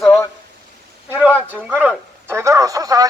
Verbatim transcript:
이러한 증거를 제대로 수사하시